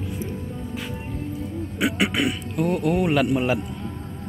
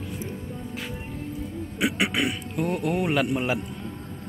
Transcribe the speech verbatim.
ô ô lật một lần.